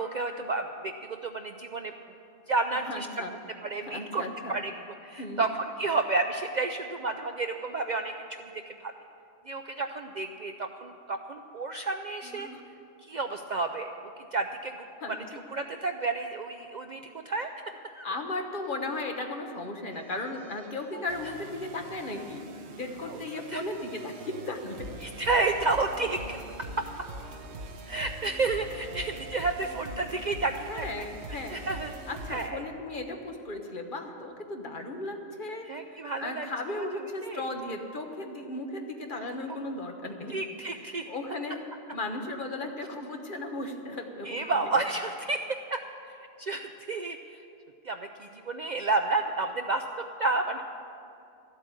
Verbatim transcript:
ওকে হয়তো বা ব্যক্তিগত মানে জীবনে জানার চেষ্টা করতে পারে, মিট আচ্ছা, করতে আচ্ছা। পারে একটু। হুম। তখন কি হবে? আমি সেটাই শুধু মাঝে, মাঝে এরকম ভাবে অনেকের ছবি দেখে ভাবি। যে ওকে যখন দেখবে তখন তখন ওর সামনে এসে হুম। কি অবস্থা হবে? ও কি চারদিকে গু মানে আচ্ছা। চোখ ঘুরাতে থাকবে? আরে ওই ওই মেয়েটি কোথায়? আমার তো মনে হয় এটা কোনো সমস্যাই না। কারণ আ কেউ কি কারো মুখের দিকে তাকায় নাকি? ডেট করতে গিয়ে ওটা ফোনের দিকে তাকিয়ে থাকবে। এটাই তাও ঠিক। নিজের হাতে ফোনটার দিকেই তাকিয়ে হ্যাঁ, থাকবে। হ্যাঁ। আচ্ছা হ্যাঁ, ফোনে তুমি এটা পোস্ট করেছিলে। বাহ! তোমাকে তো দারুণ লাগছে। হ্যাঁ, কি ভালো আর লাগছিল খাবেও হচ্ছে ছবিতে। স্ট্র দিয়ে। চোখের দিক মুখের দিকে তাকানোর কোনো দরকার নেই। ঠিক, ঠিক, ঠিক। ওখানে মানুষের বদলে একটা কুকুরছানা বসে থাকলেও এ হবে। বাবা! সত্যি, সত্যি, সত্যি আমরা কি জীবনে এলাম না? আমাদের বাস্তবটা মানে